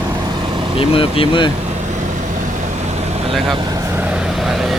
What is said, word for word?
ฝีมือฝีมือนั่นแหละครับ